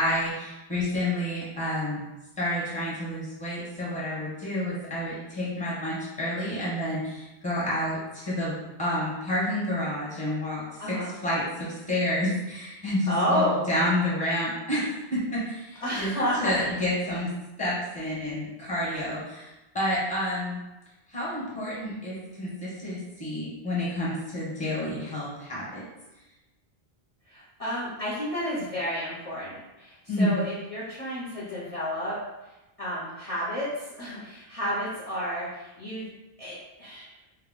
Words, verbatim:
I recently um, started trying to lose weight. So, what I would do is I would take my lunch early and then go out to the um, parking garage and walk six flights of stairs and just walk Oh. down the ramp just to get some steps in and cardio. But um, how important is consistency when it comes to daily health habits? Mhm.